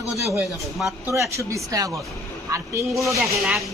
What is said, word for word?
গজে হয়ে যাবে মাত্র একশো বিশ টাকা গজ। আর পেনগুলো দেখেন এক